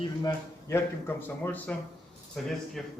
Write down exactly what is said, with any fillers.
ярким комсомольцем советских